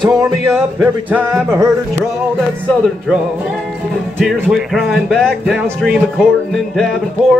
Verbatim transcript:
Tore me up every time I heard her drawl that southern drawl. Tears went crying back downstream of Corton and Davenport.